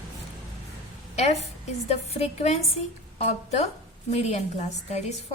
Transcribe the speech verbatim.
F is the frequency of the median class, that is